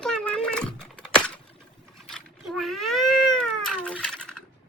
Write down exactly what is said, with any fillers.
Wow.